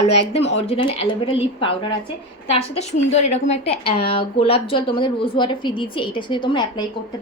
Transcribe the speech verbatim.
ভালো একদম original aloe vera lip powder আছে, তার সাথে সুন্দর এরকম একটা গোলাপ জল তোমাদের রোজ ওয়াটার ফ্রি দিয়েছি, এইটার সাথে তোমরা অ্যাপ্লাই করতে